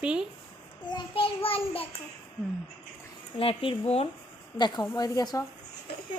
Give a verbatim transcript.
lappy ল্যাপির বোন দেখো হুম ল্যাপির বোন দেখো ওইদিকে আসো